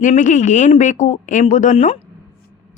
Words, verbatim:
ನಿಮಗೆ ಏನು ಬೇಕು ಎಂಬುದನ್ನು